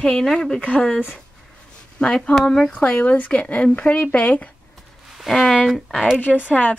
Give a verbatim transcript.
container because my polymer clay was getting pretty big, and I just have